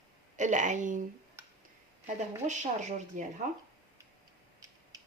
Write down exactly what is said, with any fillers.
العين. هذا هو الشارجور ديالها.